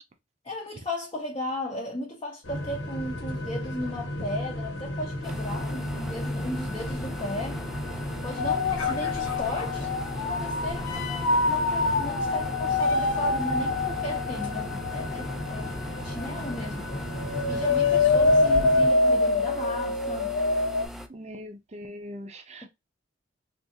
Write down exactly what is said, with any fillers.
É muito fácil escorregar, é muito fácil bater com com os dedos numa pedra, até pode quebrar um dedo um dos dedos do pé. Pode dar um acidente forte por uma besteira que não não não não está de calçado adequado, não é nem qualquer tênis, é é é chinelo mesmo. E já vi pessoas, assim, no trilha caídas de garrafa. Meu Deus.